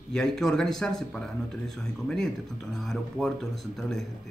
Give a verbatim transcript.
Y hay que organizarse para no tener esos inconvenientes, tanto en los aeropuertos, las centrales de